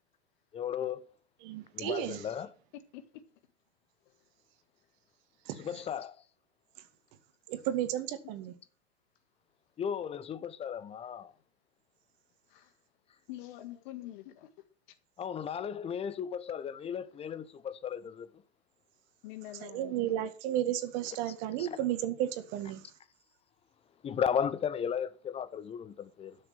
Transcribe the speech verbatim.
ఎవడు super star. ఇప్పుడు నిజం చెప్పండి. యో నేను సూపర్ స్టార్ అమ్మా. నువ్వు అనుకున్నది అవును. నా లైఫ్ నేనే సూపర్ స్టార్ కదా, నీ లైఫ్ నేనే సూపర్ స్టార్ అయితే చెప్పు. నీ లైఫ్ కి మీరే సూపర్ స్టార్, కానీ ఇప్పుడు నిజం పేరు చెప్పండి. ఇప్పుడు అవంతకన్నా ఎలా ఎత్తుకానో అక్కడ చూడు ఉంటుంది పేరు.